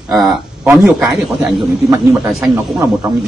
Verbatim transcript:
À, có nhiều cái thì có thể ảnh hưởng đến tim mạch, nhưng mà trà xanh nó cũng là một trong những